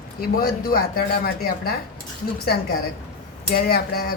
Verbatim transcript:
એ બધું આંતરડા માટે આપણા નુકસાનકારક. જ્યારે આપણા